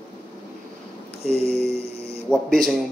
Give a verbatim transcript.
e wap bezen